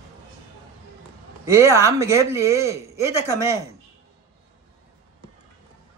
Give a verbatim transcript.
ايه يا عم جايب لي ايه؟ ايه ده كمان؟